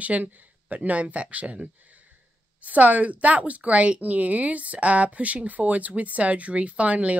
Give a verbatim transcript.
but no infection. So that was great news. Uh, pushing forwards with surgery finally